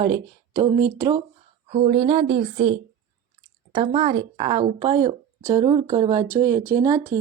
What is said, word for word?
મળે. તો મિત્રો, હોળીના દિવસે તમારે આ ઉપાયો જરૂર કરવા જોઈએ, જેનાથી